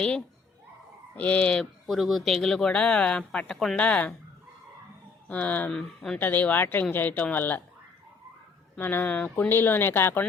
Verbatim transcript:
ఏ పురుగు తెగులు కూడా పట్టకుండా ఉంటుంది వాటరింగ్ చేయటం వల్ల. మనం కుండీలోనే కాకుండా